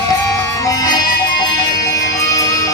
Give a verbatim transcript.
(no speech)